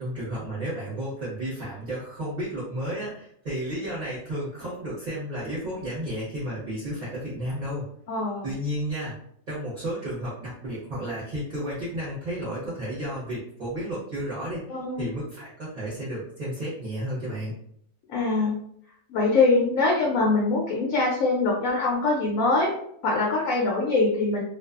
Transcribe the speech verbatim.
Trong trường hợp mà nếu bạn vô tình vi phạm do không biết luật mới á, thì lý do này thường không được xem là yếu tố giảm nhẹ khi mà bị xử phạt ở Việt Nam đâu. Ờ. Tuy nhiên nha, trong một số trường hợp đặc biệt hoặc là khi cơ quan chức năng thấy lỗi có thể do việc phổ biến luật chưa rõ đi, Ừm. thì mức phạt có thể sẽ được xem xét nhẹ hơn cho bạn. À, vậy thì nếu như mà mình muốn kiểm tra xem luật giao thông có gì mới hoặc là có thay đổi gì thì mình